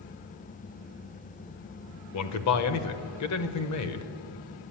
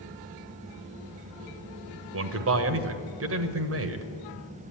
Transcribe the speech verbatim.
One could buy anything, get anything made.